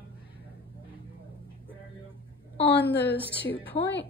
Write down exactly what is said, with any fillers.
on those two points.